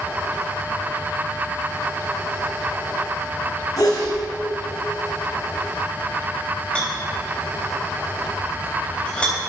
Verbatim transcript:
(no speech)